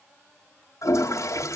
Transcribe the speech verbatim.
(no speech)